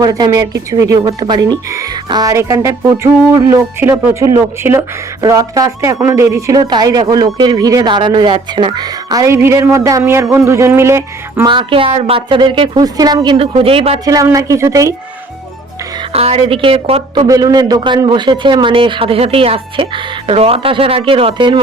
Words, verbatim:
করেছে, আমি আর কিছু ভিডিও করতে পারিনি। আর এখানটায় প্রচুর লোক ছিল, প্রচুর লোক ছিল, রথটা আসতে এখনও দেরি ছিল, তাই দেখো লোকের ভিড়ে দাঁড়ানো যাচ্ছে না। আর এই ভিড়ের মধ্যে আমি আর বোন দুজন মিলে মাকে আর বাচ্চাদেরকে খুঁজছিলাম, কিন্তু খুঁজেই পাচ্ছিলাম না কিছুতেই। আর এদিকে কত বেলুনের দোকান বসেছে, মানে সাথে সাথেই আসছে রথ আসার আগে রথের